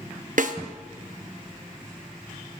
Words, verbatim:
(no speech)